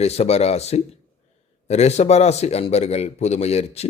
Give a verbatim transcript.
ரிஷபராசி ரிஷபராசி அன்பர்கள் புதுமுயற்சி,